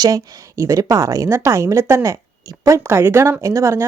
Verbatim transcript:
പക്ഷേ ഇവർ പറയുന്ന ടൈമിൽ തന്നെ ഇപ്പം കഴുകണം എന്ന് പറഞ്ഞാൽ